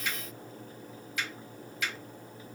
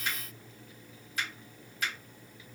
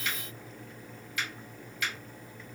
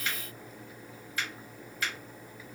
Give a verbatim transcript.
(no speech)